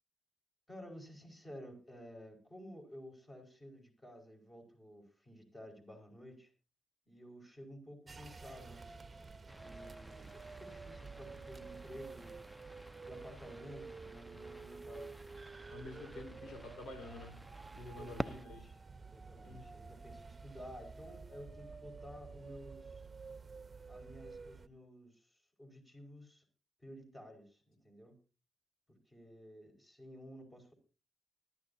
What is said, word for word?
Cara, vou ser sincero, eh, como eu saio cedo de casa e volto fim de tarde barra noite, e eu chego um pouco cansado, né. E eu sei que é difícil pra ter um emprego de apartamento, né, no caso, ao mesmo tempo que já tá trabalhando, né, e levando a vida. Exatamente, exatamente. Ainda penso em estudar, então eu tenho que botar os meus as minhas os meus objetivos prioritários, entendeu? Porque sem um eu não posso